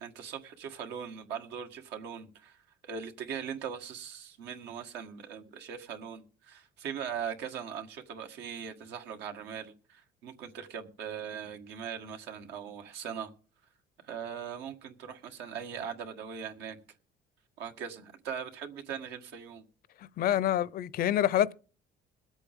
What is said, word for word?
انت الصبح تشوفها لون، بعد الظهر تشوفها لون، آه، الاتجاه اللي انت باصص منه مثلا بيبقى شايفها لون. في بقى كذا أنشطة بقى، في تزحلق على الرمال، ممكن تركب آه، جمال مثلا أو حصنة، آه، ممكن تروح مثلا أي قعدة بدوية هناك، وهكذا. انت بتحب إيه تاني غير الفيوم؟ ما انا كأن رحلات